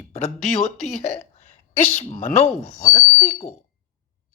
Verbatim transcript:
वृद्धि होती है। इस मनोवृत्ति को